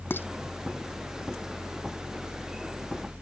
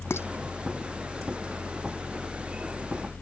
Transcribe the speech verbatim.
(no speech)